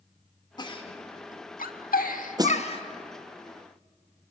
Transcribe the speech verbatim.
(no speech)